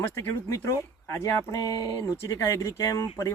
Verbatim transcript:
નમસ્તે ખેડૂત મિત્રો, આજે આપણે નુચીરેકા એગ્રીકેમ